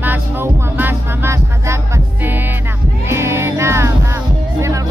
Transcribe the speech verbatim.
ממש והוא ממש ממש חזק בסצנה.